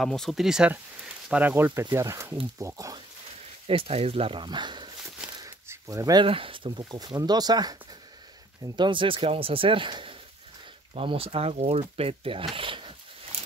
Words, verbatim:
vamos a utilizar para golpetear un poco. Esta es la rama. Si puede ver, está un poco frondosa. Entonces, ¿qué vamos a hacer? Vamos a golpetear.